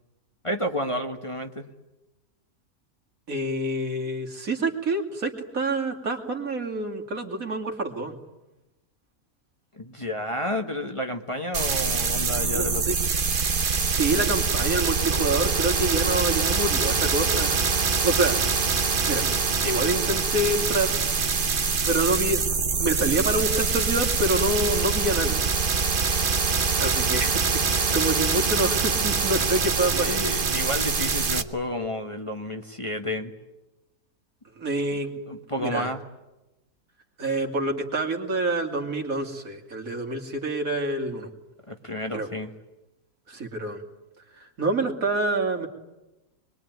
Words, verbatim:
¿Has estado jugando algo últimamente? Eh, sí, ¿sabes qué? ¿Sabes que estaba, estaba jugando el Call of Duty Modern Warfare dos? Ya, pero ¿la campaña o onda ya No, de los... sí, sí, la campaña, el multijugador, creo que ya no, ya no murió esa cosa. O sea, mira, igual intenté entrar, pero no vi, me salía para buscar servidor, pero no, no vi a nadie. Así que, como que mucho no, no creo que pueda pasar. Sí, igual difícil si un juego como del dos mil siete, Eh, un poco más. Mira, eh, por lo que estaba viendo era el dos mil once, el de dos mil siete era el uno, El primero, creo. sí. Sí, pero... No, me lo está...